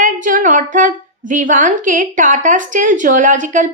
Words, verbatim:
একজন অর্থাৎ ভিভানকে tata still geological